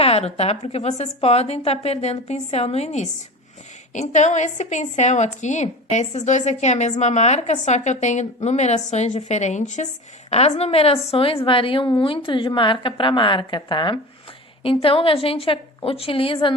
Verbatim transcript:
caro, tá? Porque vocês podem estar tá perdendo o pincel no início. Então, esse pincel aqui, esses dois aqui é a mesma marca, só que eu tenho numerações diferentes. As numerações variam muito de marca para marca, tá? Então, a gente utiliza